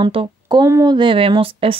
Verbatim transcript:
cómo debemos